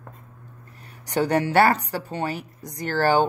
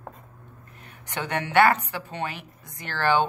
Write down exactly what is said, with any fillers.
So then that's the point zero